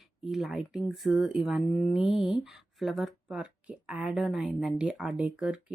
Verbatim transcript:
ఈ లైటింగ్స్ ఇవన్నీ ఫ్లవర్ పార్క్కి యాడ్ ఆన్ అయిందండి. ఆ డెకర్కి